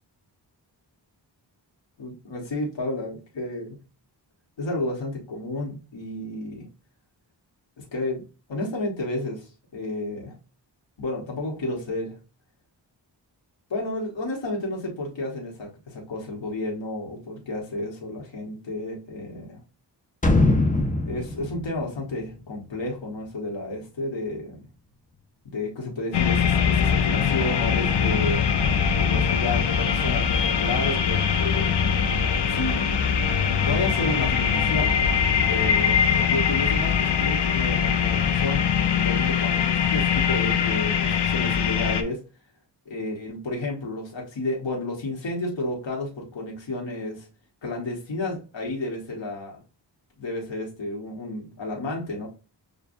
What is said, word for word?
Pues sí, Paula, que es algo bastante común y es que honestamente a veces, eh, bueno, tampoco quiero ser, bueno, honestamente no sé por qué hacen esa, esa cosa el gobierno o por qué hace eso la gente. eh, es, es un tema bastante complejo, ¿no? Eso de la este, de, de ¿qué se puede decir? Desestatización, de, de los planes, de personas particulares, porque sí, voy a hacer una afirmación. eh, lo que yo siento es que tiene razón, porque cuando existe este tipo de, de situaciones ilegales, eh, por ejemplo, los accidentes, bueno, los incendios provocados por conexiones clandestinas, ahí debe ser la, debe ser este un, un alarmante, ¿no?